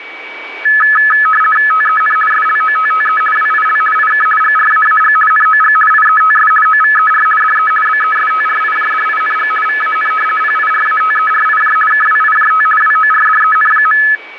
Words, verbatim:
(no speech)